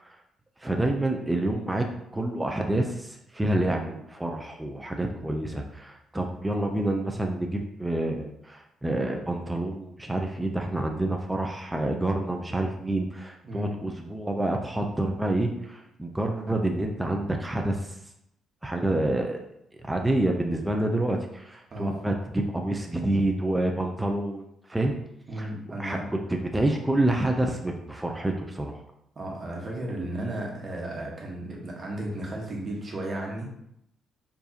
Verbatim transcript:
فدايما اليوم معاك كله احداث فيها لعب وفرح وحاجات كويسه. طب يلا بينا مثلا نجيب آه، آه، بنطلون مش عارف ايه، ده احنا عندنا فرح آه، جارنا مش عارف مين. مم. تقعد اسبوع بقى تحضر بقى ايه، مجرد ان انت عندك حدث، حاجه آه، عاديه بالنسبه لنا دلوقتي. تقعد اه. بقى تجيب قميص جديد وبنطلون، فاهم؟ مم. ح- انا كنت بتعيش كل حدث بفرحته بصراحه. اه انا فاكر ان انا آه، كان ابن عندي ابن خالتي كبير شويه عني.